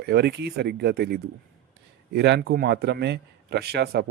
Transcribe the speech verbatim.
ఎవరికీ సరిగ్గా తెలీదు. ఇరాన్కు మాత్రమే రష్యా సపోర్ట్